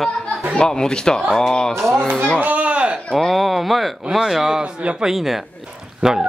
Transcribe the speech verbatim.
あ、持ってきた。ああ、すごい。ああ、お前、お前や、やっぱりいいね。何？